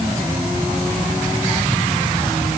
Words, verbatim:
(no speech)